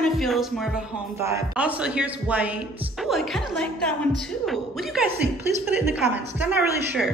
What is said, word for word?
Kind of feels more of a home vibe. Also, here's white. Oh, I kind of like that one too. What do you guys think? Please put it in the comments because I'm not really sure.